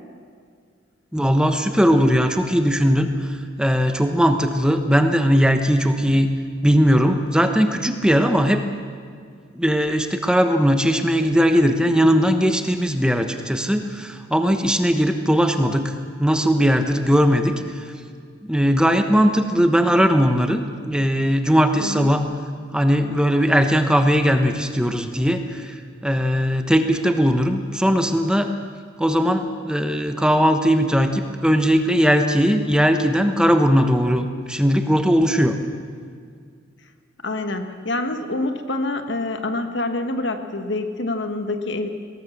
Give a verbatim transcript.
Vallahi süper olur ya. Çok iyi düşündün. Ee, çok mantıklı. Ben de hani yelkiyi çok iyi bilmiyorum. Zaten küçük bir yer ama hep e, işte Karaburun'a, Çeşme'ye gider gelirken yanından geçtiğimiz bir yer açıkçası. Ama hiç içine girip dolaşmadık. Nasıl bir yerdir görmedik. E, gayet mantıklı. Ben ararım onları. E, cumartesi sabah hani böyle bir erken kahveye gelmek istiyoruz diye e, teklifte bulunurum. Sonrasında o zaman e, kahvaltıyı mütakip öncelikle Yelki'yi, Yelki'den Karaburun'a doğru şimdilik rota oluşuyor. Aynen. Yalnız Umut bana e, anahtarlarını bıraktı. Zeytin alanındaki ev